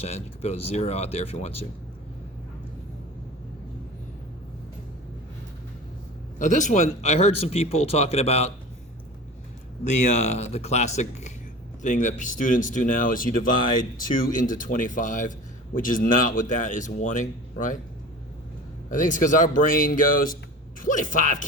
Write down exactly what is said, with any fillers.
You can put a zero out there if you want to. Now this one, I heard some people talking about the uh, the classic thing that students do now is you divide two into twenty-five, which is not what that is wanting, right? I think it's because our brain goes, twenty-five